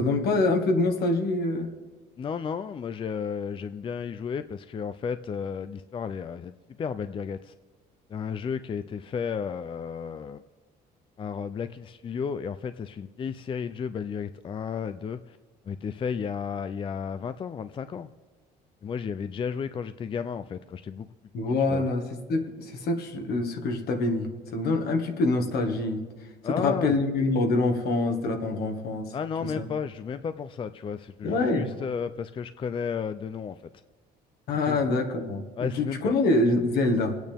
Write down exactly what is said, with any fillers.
Ça donne pas un peu de nostalgie? euh Non, non, moi j'ai- j'aime bien y jouer parce que en fait euh, l'histoire elle est, elle est super belle, Gate. C'est un jeu qui a été fait euh, par euh, Black Hill Studio et en fait ça suit une vieille série de jeux, Baldur's Gate un, deux, qui ont été faits il y a, il y a vingt ans, vingt-cinq ans. Et moi j'y avais déjà joué quand j'étais gamin en fait, quand j'étais beaucoup plus petit. je- Voilà, c'est ça c'est ça que je- euh, ce que je t'avais dit. Ça donne un petit peu de nostalgie. Ça te Ah, rappelle l'humour de l'enfance, de la tendre enfance, ah non, tout même ça. pas, je joue même pas pour ça, tu vois, c'est- je joue juste Ouais. euh, parce que je connais euh, de nom en fait. C'est tout. Ah, d'accord. Ouais, c'est Tu, même tu pas. connais Zelda?